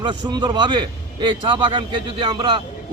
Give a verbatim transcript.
আমরা সুন্দরভাবে এই চা বাগানকে যদি আমরা